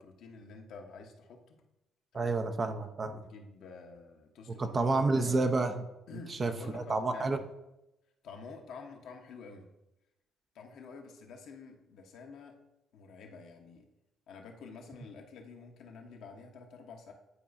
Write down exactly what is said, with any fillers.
البروتين اللي انت عايز تحطه، ايوه انا فاهمك فاهمك. وتجيب آه، تسلق وكان طعمها عامل البيض. ازاي بقى؟ انت شايف هقول لك على طعمها حاجه. حلو؟ طعمه طعمه طعمه حلو قوي. طعمه حلو قوي بس دسم دسامة مرعبة يعني. انا باكل مثلا الاكلة دي وممكن انام لي بعديها تلات اربع ساعات.